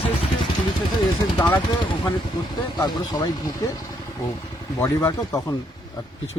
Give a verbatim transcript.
police এসে এসে দাঁড়াতে ওখানে করতে, তারপরে সবাই ঢুকে ও বডি বার করে তখন কিছু